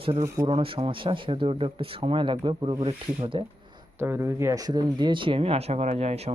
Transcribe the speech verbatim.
বছরের পুরনো সমস্যা, সেহেতু ওটা একটু সময় লাগবে পুরোপুরি ঠিক হতে। তবে রোগীকে অ্যাসুরেন্স দিয়েছি আমি, আশা করা যায়